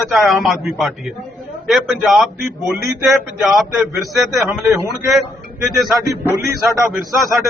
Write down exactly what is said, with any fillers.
ਚਾਹੇ ਆਮ ਆਦਮੀ ਪਾਰਟੀ ਹੈ, ਇਹ ਪੰਜਾਬ ਦੀ ਬੋਲੀ ਤੇ ਪੰਜਾਬ ਦੇ ਵਿਰਸੇ ਤੇ ਹਮਲੇ ਹੋਣਗੇ ਤੇ ਜੇ ਸਾਡੀ ਬੋਲੀ ਸਾਡਾ ਵਿਰਸਾ ਸਾਡੇ